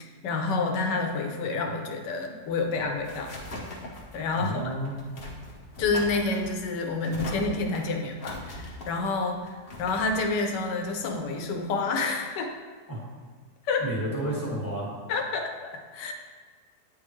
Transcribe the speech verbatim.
然后但他的回复也让我觉得我有被安慰到。对，然后后来就是那天就是我们前几天才见面吧，然后然后他见面的时候呢，就送我一束花。哦，每个都会送花。